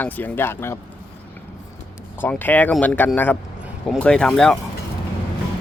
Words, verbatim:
างเสียงยากนะครับของแท้ก็เหมือนกันนะครับผมเคยทำแล้ว